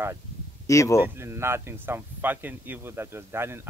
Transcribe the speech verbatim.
God. Evil. Completely nothing. Some fucking evil that was done in